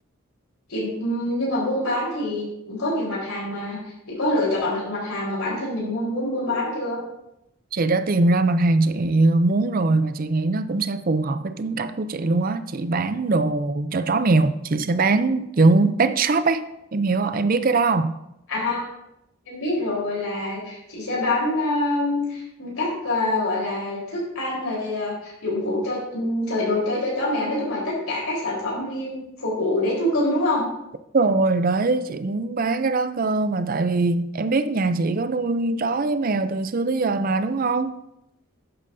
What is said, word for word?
Chị, ừm, nhưng mà buôn bán thì có nhiều mặt hàng mà chị có lựa chọn được mặt hàng mà bản thân mình muốn muốn buôn bán chưa? Chị đã tìm ra mặt hàng chị muốn rồi, mà chị nghĩ nó cũng sẽ phù hợp với tính cách của chị luôn á. Chị bán đồ cho chó mèo, chị sẽ bán kiểu pet shop ấy, em hiểu không? Em biết cái đó không? À, em biết rồi, là chị sẽ bán ờ, các ờ, gọi là thức ăn rồi ờ, dụng cụ cho chơi, đồ chơi cho chó mèo, nói chung là tất cả các sản phẩm liên phục vụ để thú cưng đúng không? Rồi đấy, chị muốn bán cái đó cơ mà, tại vì em biết nhà chị có nuôi chó với mèo từ xưa tới giờ mà, đúng không?